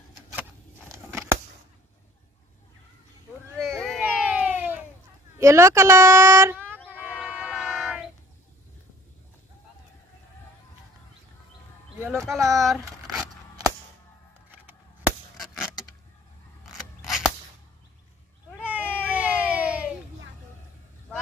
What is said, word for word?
yellow colour, yellow colour,